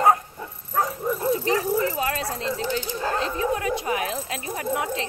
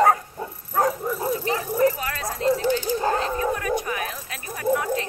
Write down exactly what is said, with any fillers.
We who you are as an individual. If you were a child and you had not taken